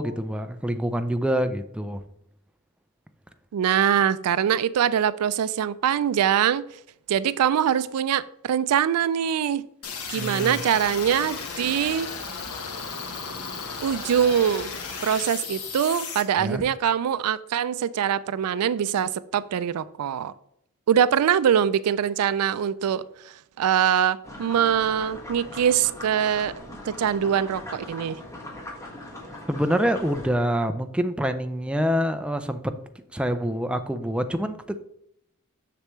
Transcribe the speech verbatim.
gitu Mbak, ke lingkungan juga gitu. Nah, karena itu adalah proses yang panjang, jadi kamu harus punya rencana nih. Gimana caranya di ujung proses itu pada ya. akhirnya kamu akan secara permanen bisa stop dari rokok. Udah pernah belum bikin rencana untuk uh, mengikis ke kecanduan rokok ini? Sebenarnya udah, mungkin planningnya uh, sempet saya bu aku buat, cuman